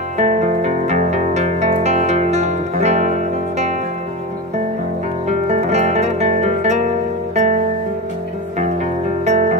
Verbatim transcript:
(no speech)